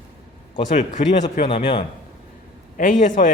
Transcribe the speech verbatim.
것을 그림에서 표현하면 A에서의